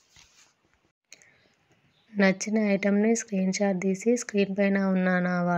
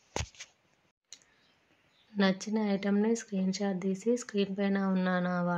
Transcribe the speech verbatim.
నచ్చిన ఐటెంని screen shot తీసి screen పైన ఉన్న నా